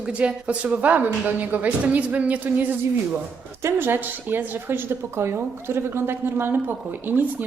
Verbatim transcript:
gdzie potrzebowałabym do niego wejść, to nic by mnie tu nie zdziwiło. W tym rzecz jest, że wchodzisz do pokoju, który wygląda jak normalny pokój i nic nie